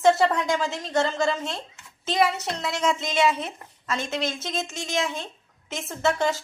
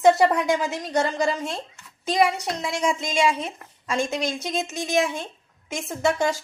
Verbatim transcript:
मिक्सरच्या भांड्यामध्ये मी गरम गरम हे तीळ आणि शेंगदाणे घातलेले आहेत आणि इथे वेलची घेतलेली आहे, ते सुद्धा क्रश